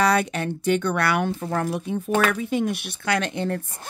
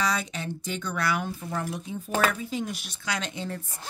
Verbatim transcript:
bag and dig around for what I'm looking for. Everything is just kind of in its